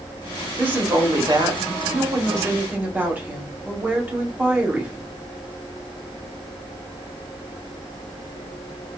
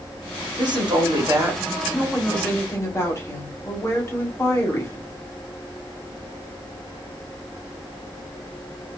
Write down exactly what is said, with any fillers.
This is only that. No one knows anything about him, or where to inquire even.